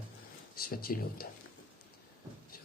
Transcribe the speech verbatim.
святі люди.